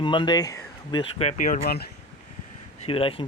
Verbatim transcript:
Monday will be a scrapyard run. See what I can